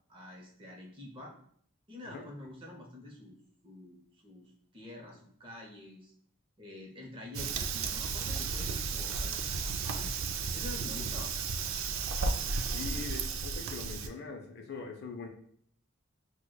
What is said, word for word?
a este, Arequipa. Y nada, pues me gustaron bastante sus, sus, sus tierras, sus calles, eh, el trayecto, ¿no? Porque eso es lo que me gustaba. Sí, fíjate que lo mencionas, eso, eso es bueno.